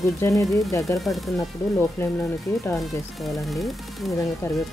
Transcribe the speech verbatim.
గుజ్జు అనేది దగ్గర పడుతున్నప్పుడు లో ఫ్లేమ్లోనికి టర్న్ చేసుకోవాలండి. ఈ విధంగా కరివేపాకు